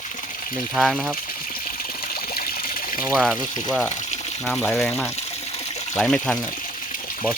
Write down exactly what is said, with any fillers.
หนึ่งทางนะครับเพราะว่ารู้สึกว่าน้ำไหลแรงมากไหลไม่ทันบ่อ